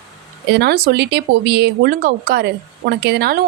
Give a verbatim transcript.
எதனாலும் சொல்லிகிட்டே போவியே, ஒழுங்கா உட்காரு. உனக்கு எதனாலும்